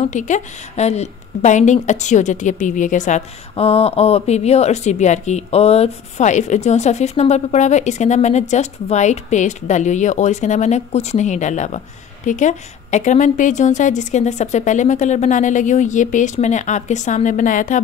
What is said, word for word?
ठीक है, बाइंडिंग अच्छी हो जाती है पीवीए के साथ। और पीवीए और सीबीआर की। और फाइव जो सा फिफ्थ नंबर पे पड़ा हुआ है, इसके अंदर मैंने जस्ट वाइट पेस्ट डाली हुई है और इसके अंदर मैंने कुछ नहीं डाला हुआ, ठीक है। एक्रेमेंट पेस्ट जो सा है जिसके अंदर सबसे पहले मैं कलर बनाने लगी हूँ, ये पेस्ट मैंने आपके सामने बनाया था